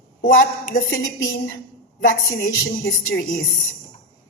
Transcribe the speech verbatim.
what the Philippine vaccination history is.